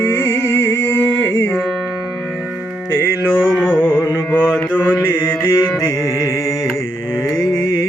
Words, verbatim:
এলো মন বদলের দিন।